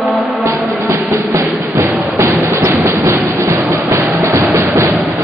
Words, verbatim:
(no speech)